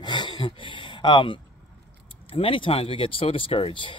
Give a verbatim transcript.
um, many times we get so discouraged